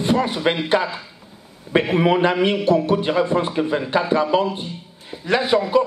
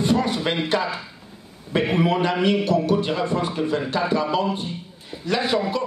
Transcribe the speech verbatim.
France vingt-quatre, ben, mon ami Conco dirait France vingt-quatre à menti, laisse encore